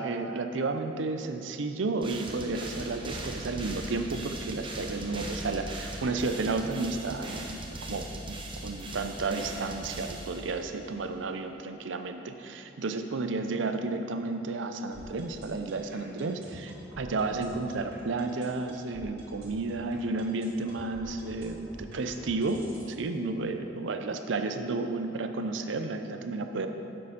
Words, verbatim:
eh, relativamente sencillo y podría hacer las dos cosas al mismo tiempo porque las playas no, o sea, la, una ciudad de la otra no está como con tanta distancia, podrías eh, tomar un avión tranquilamente. Entonces podrías llegar directamente a San Andrés, a la isla de San Andrés. Allá vas a encontrar playas, eh, comida y un ambiente más eh, festivo, ¿sí? Las playas es lo bueno para conocer, la isla también la pueden